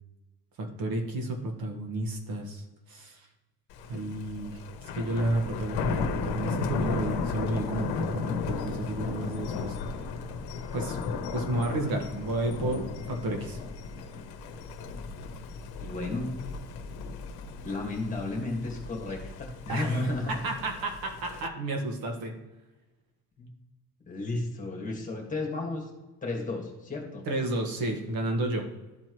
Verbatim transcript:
Factor X o protagonistas. Ahí, es que yo la verdad protagon- protagonistas solo, solo vi como TikTok y ese tipo de cosas de esos. Pues, pues me voy a arriesgar. Voy a ir por Factor X. Y bueno, lamentablemente es correcta. Me asustaste. Listo, listo. Entonces vamos tres dos, ¿cierto? Tres dos, sí, ganando yo.